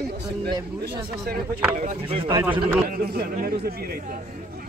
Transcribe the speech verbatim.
Nemůže to.